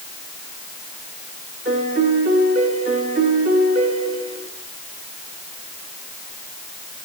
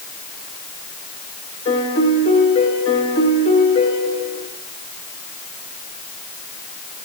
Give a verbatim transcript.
(no speech)